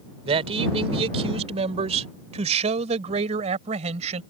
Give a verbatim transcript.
That evening the accused members, to show the greater apprehension